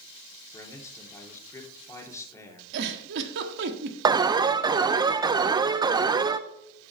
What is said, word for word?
For an instant, I was gripped by despair.